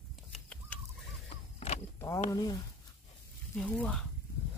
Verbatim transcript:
To mà nè. Nhiều à.